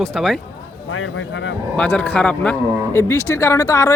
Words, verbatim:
অবস্থা ভাই? বাজার খারাপ না? এই বৃষ্টির কারণে তো আরো